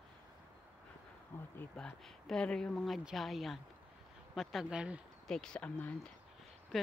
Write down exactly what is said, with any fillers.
O, diba? Pero yung mga giant, matagal, takes a month.